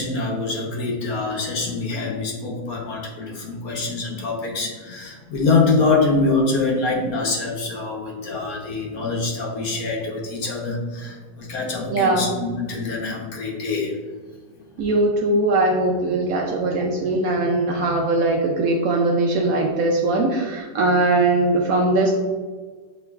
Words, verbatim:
And uh, it was a great uh, session we had. We spoke about multiple different questions and topics. We learned a lot and we also enlightened ourselves uh, with uh, the knowledge that we shared with each other. We'll catch up again Yeah, soon. Until then, have a great day. you too. I hope we will catch up again soon and have a, like a great conversation like this one. And from this